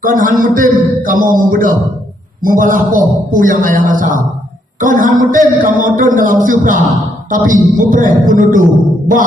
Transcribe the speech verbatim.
Kon han mutim kamu membedah membalah poh puyang ayang asa. Kon han mutim kamu turun dalam supra tapi mupreh penuduh